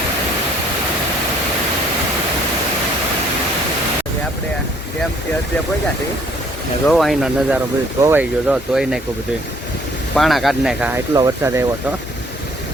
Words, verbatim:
આપણે ડેમથી અડધે પહોંચ્યા છીએ ને જો અહીંનો નજારો બધું ધોવાઈ ગયો, જો ધોઈ નાખ્યું બધું, પાણા કાઢી નાખ્યા, એટલો વરસાદ આવ્યો હતો.